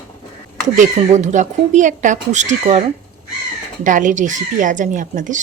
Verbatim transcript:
তো দেখুন বন্ধুরা, খুবই একটা পুষ্টিকর ডালের রেসিপি আজ আমি আপনাদের